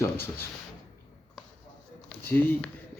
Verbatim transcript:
আচ্ছা আচ্ছা যেই